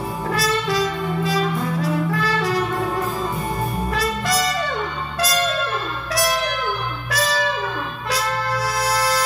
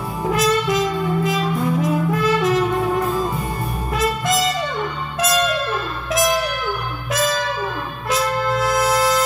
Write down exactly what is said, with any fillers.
(no speech)